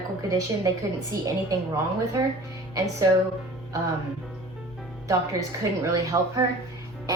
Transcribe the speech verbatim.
condition, they couldn't see anything wrong with her, and so um, doctors couldn't really help her.